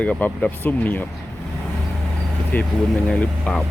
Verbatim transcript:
กับแบบดับซุ่มนี่ครับเทปูนยังไงหรือเปล่า